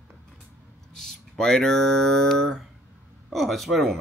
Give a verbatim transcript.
Spider... Oh, it's Spider-Woman.